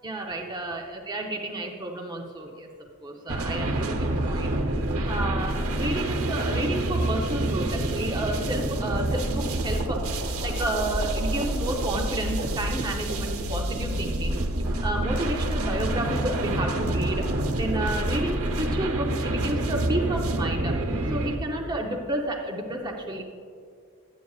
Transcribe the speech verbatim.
Yeah, right. Uh, they are getting eye problem also. Yes, of course. Uh, I agree with your point. Uh, reading, uh, reading for personal growth actually. Uh, self, uh, self help. uh, Like uh, it gives more confidence, time management, positive thinking. Uh, motivational biographies that we have to read. Then uh, reading spiritual books it gives a peace of mind. So it cannot uh, depress, uh, depress actually.